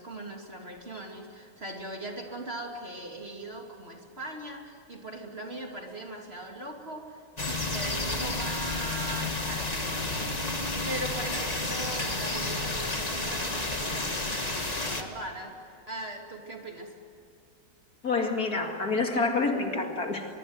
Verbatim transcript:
como en nuestras regiones. O sea, yo ya te he contado que he ido como a España y por ejemplo a mí me parece demasiado loco que ustedes coman pero por ejemplo raras. Uh, ¿Tú qué opinas? Pues mira, a mí los caracoles me encantan.